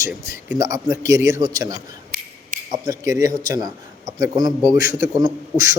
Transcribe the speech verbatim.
কিন্তু আপনার ক্যারিয়ার হচ্ছে না, আপনার ক্যারিয়ার হচ্ছে না, আপনার কোনো ভবিষ্যতে কোনো উৎস